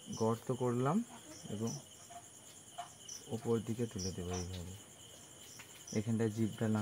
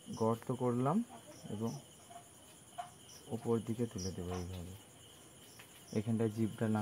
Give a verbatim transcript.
গর্ত করলাম এবং উপর দিকে তুলে দেবো এইভাবে। এখানটায় জিভটা